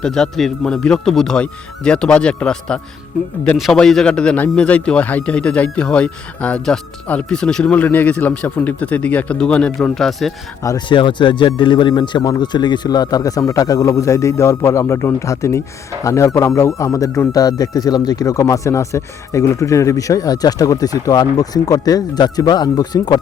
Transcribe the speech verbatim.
একটা যাত্রীর মানে বিরক্ত বোধ হয় যে এত বাজে একটা রাস্তা, দেন সবাই এই জায়গাটাতে নামিয়ে যাইতে হয়, হাইটে হাইটে যাইতে হয় জাস্ট। আর পিছনে সুরিমলে নিয়ে গেছিলাম সাফুন টিপতে, সেদিকে একটা দোকানের ড্রোনটা আছে, আর সে হচ্ছে জেট ডেলিভারি ম্যান, সে মনগো চলে গেছিলো, তার কাছে আমরা টাকাগুলো বুঝাই দিই, দেওয়ার পর আমরা ড্রোনটা হাতে নিই, আর নেওয়ার পর আমরাও আমাদের ড্রোনটা দেখতেছিলাম যে কীরকম আছে না আছে, এগুলো টুটিনারি বিষয় চেষ্টা করতেছি। তো আনবক্সিং করতে যাচ্ছি বা আনবক্সিং করতে